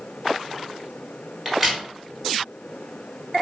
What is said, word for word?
(no speech)